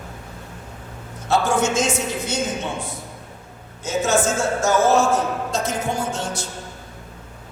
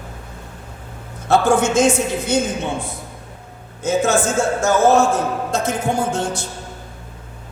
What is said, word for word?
A providência divina, irmãos, é trazida da ordem daquele comandante.